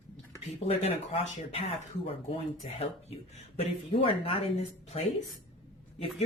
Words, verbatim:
People are going to cross your path who are going to help you. But if you are not in this place, if you're